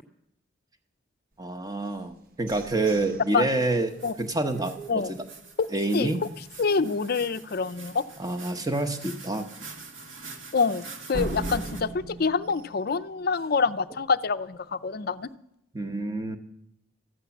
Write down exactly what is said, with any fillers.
아, 그러니까 그 약간 미래 어, 그 차는 나 뭐지 어. 나 혹시 애인이 혹시 모를 그런 거? 아 싫어할 수도 있다. 어, 그 약간 진짜 솔직히 한 번 결혼한 거랑 마찬가지라고 생각하거든, 나는. 음,